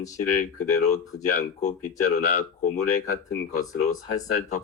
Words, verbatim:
실을 그대로 두지 않고 빗자루나 고무래 같은 것으로 살살 덮